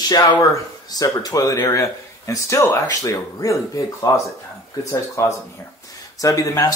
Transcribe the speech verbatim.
shower, separate toilet area, and still actually a really big closet, good sized closet in here. So that'd be the master